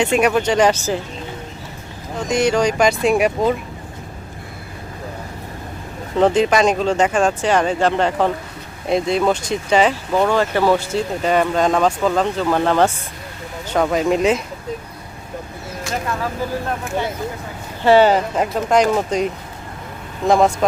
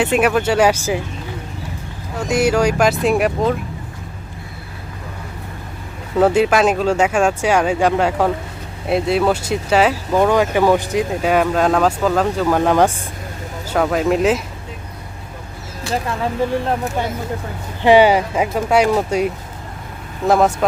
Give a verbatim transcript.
Singapore চলে আসছে, নদীর ওই পার সিঙ্গাপুর। নদীর পানিগুলো দেখা যাচ্ছে। আর এই যে আমরা এখন এই যে মসজিদটায়, বড় একটা মসজিদ, এটা আমরা নামাজ পড়লাম, জুম্মার নামাজ সবাই মিলে। হ্যাঁ, একদম টাইম মতোই নামাজ